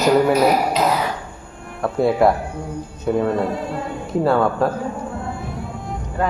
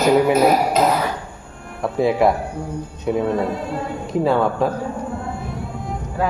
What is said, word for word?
ছেলে মেয়ে নেই? আপনি একা, ছেলে মেয়ে নাই। কি নাম আপনার?